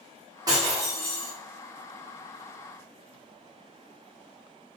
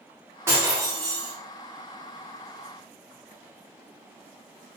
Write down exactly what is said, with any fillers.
(no speech)